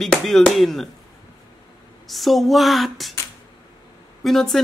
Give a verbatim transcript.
big building. So what? We not saying